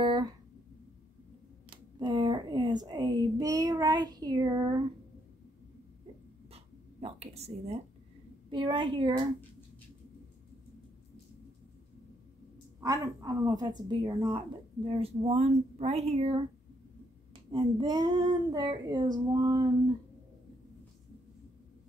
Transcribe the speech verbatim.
There is a B right here. Y'all can't see that. B right here. I don't I don't know if that's a B or not, but there's one right here. And then there is one